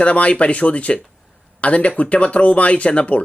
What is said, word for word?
വിശദമായി പരിശോധിച്ച് അതിൻ്റെ കുറ്റപത്രവുമായി ചെന്നപ്പോൾ